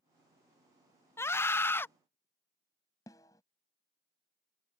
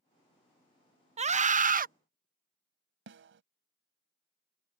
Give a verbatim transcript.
(no speech)